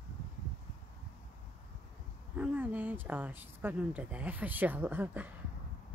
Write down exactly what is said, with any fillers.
I'm managed. Oh, she's gone under there for shelter.